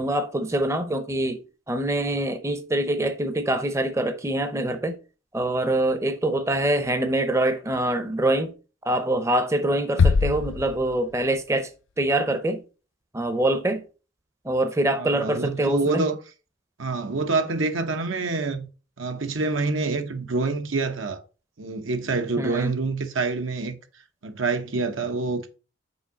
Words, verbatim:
आप खुद से बनाओ, क्योंकि हमने इस तरीके की एक्टिविटी काफ़ी सारी कर रखी हैं अपने घर पे। और एक तो होता है हैंडमेड ड्राइंग। आप हाथ से ड्राइंग कर सकते हो, मतलब पहले स्केच तैयार करके वॉल पे, और फिर आप कलर हाँ कर वो सकते हो तो वो उसमें। तो हाँ वो तो आपने देखा था ना, मैं अ, पिछले महीने एक ड्राइंग किया था। वो एक साइड जो हम्म ड्राइंग हम्म। रूम के साइड में एक ट्राई किया था वो,